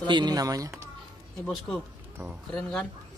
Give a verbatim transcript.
Ini namanya. Ini bosku. Tuh. Keren kan?